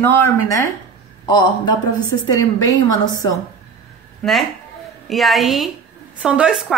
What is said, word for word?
Enorme, né? Ó, dá pra vocês terem bem uma noção, né? E aí, são dois quadros.